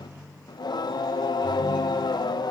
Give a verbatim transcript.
(no speech)